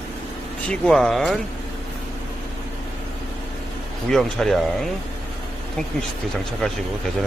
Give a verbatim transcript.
티구안 구형 차량 통풍 시트 장착하시고 대전에